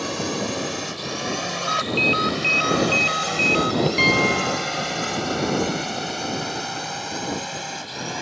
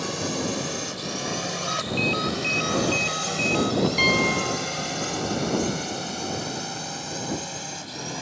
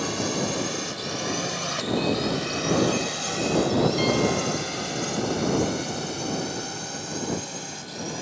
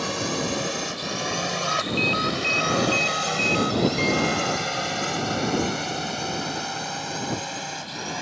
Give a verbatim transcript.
(no speech)